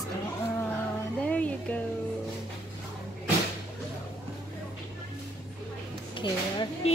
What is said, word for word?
Uh, there you go. Okay,